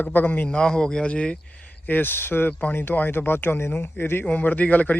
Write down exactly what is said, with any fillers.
ਲਗਭਗ ਮਹੀਨਾ ਹੋ ਗਿਆ ਜੇ ਇਸ ਪਾਣੀ ਤੋਂ ਆਏ ਤੋਂ ਬਾਅਦ ਝੋਨੇ ਨੂੰ। ਇਹਦੀ ਉਮਰ ਦੀ ਗੱਲ ਕਰੀ